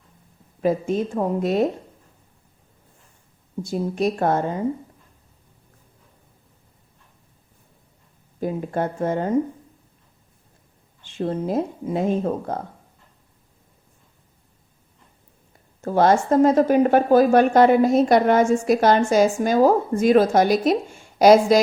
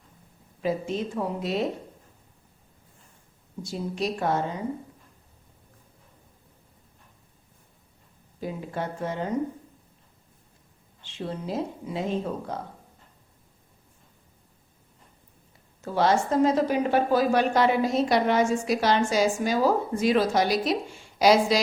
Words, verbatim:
प्रतीत होंगे, जिनके कारण पिंड का त्वरण शून्य नहीं होगा। तो वास्तव में तो पिंड पर कोई बल कार्य नहीं कर रहा, जिसके कारण से एस में वो जीरो था, लेकिन एस